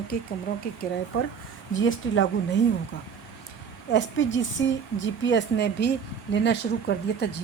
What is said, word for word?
के कमरों के किराए पर जीएसटी लागू नहीं होगा। एसपीजीसी जीपीएस ने भी लेना शुरू कर दिया था